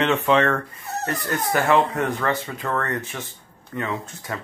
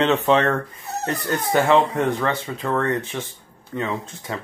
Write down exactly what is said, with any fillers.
humidifier. It's it's to help his respiratory. It's just, you know, just temporary.